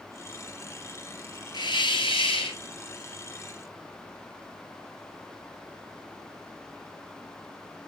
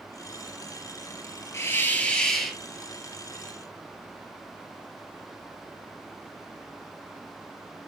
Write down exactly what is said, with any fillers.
(no speech)